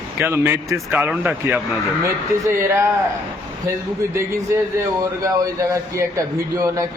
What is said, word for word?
কেন মেথিস কারণটা কি আপনাদের? মেথিসে এরা ফেসবুকে দেখিছে যে ওরগা ওই জায়গায় কি একটা ভিডিও নাকি